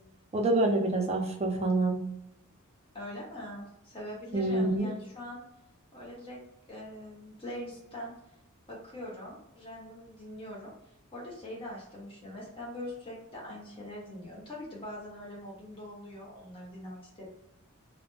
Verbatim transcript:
O da böyle biraz afro falan. Öyle mi? Sevebilirim. Hmm. Yani şu an öyle direkt e, playlistten bakıyorum. Random dinliyorum. Bu arada şeyi de açtım düşünüyorum. Eskiden böyle sürekli aynı şeyleri dinliyordum. Tabii ki de bazen öyle modum da oluyor. Onları dinlemek istediğim.